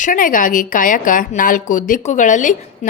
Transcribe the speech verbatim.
ರಕ್ಷಣೆಗಾಗಿ ಕಾಯಕ ನಾಲ್ಕು ದಿಕ್ಕುಗಳಲ್ಲಿ